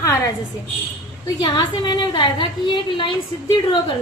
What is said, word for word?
आ रहा है जैसे। तो यहाँ से मैंने बताया था कि ये एक लाइन सीधी ड्रॉ कर